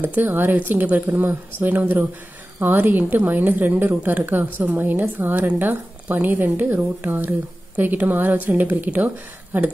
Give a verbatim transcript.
அடுத்து ஆறை வச்சு இங்கே பெருக்கணுமா? ஸோ என்ன வந்துடும்? ஆறு இன்ட்டு மைனஸ் ரெண்டு ரூட்டாக இருக்கா? ஸோ மைனஸ் ஆறு ரெண்டா பன்னிரெண்டு ரூட் ஆறு பெருக்கிட்டோம். ஆறை வச்சு ரெண்டே பெருக்கிட்டோம். அடுத்து